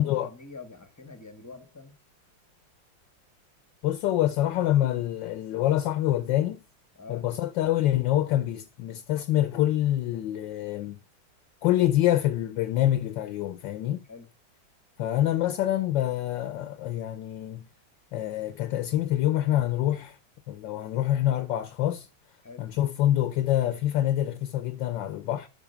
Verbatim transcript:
عنده. مية وعارفينها بيعملوها مثلا. بص، هو صراحة لما ال- الولا صاحبي وداني اه. اتبسطت أوي، لأن هو كان بيست- مستثمر كل كل دقيقة في البرنامج بتاع اليوم، فاهمني؟ حلو. فأنا مثلا ب... يعني آه، كتقسيمة اليوم احنا هنروح، لو هنروح احنا أربع أشخاص، حلو. هنشوف فندق كده، في فنادق رخيصة جدا على البحر.